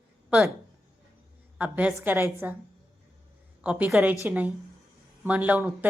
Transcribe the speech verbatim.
पण अभ्यास करायचा, कॉपी करायची नाही, मन लावून उत्तर